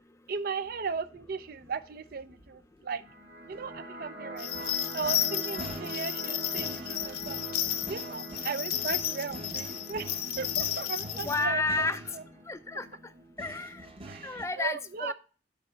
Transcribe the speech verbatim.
In my head, I was thinking she's actually saying the truth. Like, you know, African parents. I was thinking, okay, yeah, she's saying the truth and stuff. You know, I went back to where I was saying. What? Alright, that's fun.